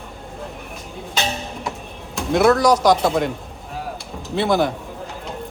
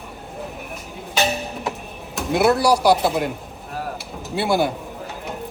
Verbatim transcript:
मी रडलो असतो आतापर्यंत. मी म्हणा